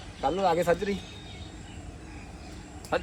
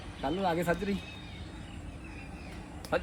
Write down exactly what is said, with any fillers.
ਕੱਲ ਨੂੰ ਆ ਕੇ ਸੱਜਰੀ